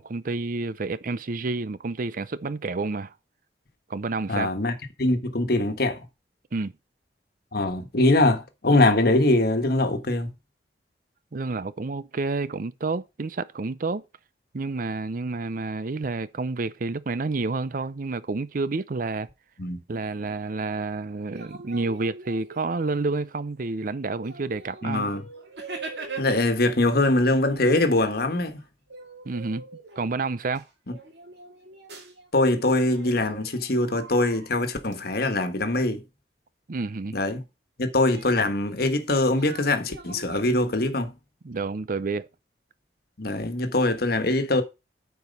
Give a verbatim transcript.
Công ty về ép em xê giê là một công ty sản xuất bánh kẹo không mà. Còn bên ông sao? À, marketing cho công ty bánh kẹo. Ừ. Ờ, ý là ông làm cái đấy thì lương lậu ok không? Lương lậu cũng ok, cũng tốt, chính sách cũng tốt. Nhưng mà nhưng mà mà ý là công việc thì lúc này nó nhiều hơn thôi, nhưng mà cũng chưa biết là Ừ. là là là nhiều việc thì có lên lương hay không thì lãnh đạo vẫn chưa đề cập á. Ừ. Lại việc nhiều hơn mà lương vẫn thế thì buồn lắm ấy. Ừ. Còn bên ông sao? Tôi thì tôi đi làm chill chill thôi, tôi theo cái trường phái là làm vì đam mê. Ừ. Đấy, như tôi thì tôi làm editor, ông biết cái dạng chỉnh sửa video clip không? Đúng, tôi biết. Đấy, như tôi là tôi làm editor